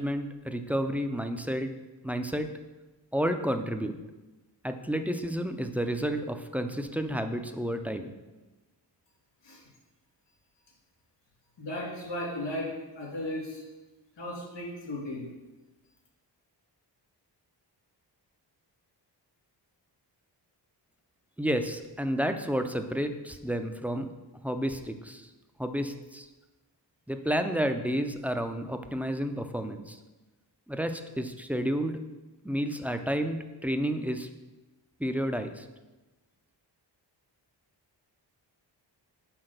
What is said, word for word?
management, recovery, mindset, mindset all contribute. Athleticism is the result of consistent habits over time. That's why elite athletes have strict routine. Yes, and that's what separates them from hobbyistics. Hobbyists. They plan their days around optimizing performance. Rest is scheduled, meals are timed, training is periodized.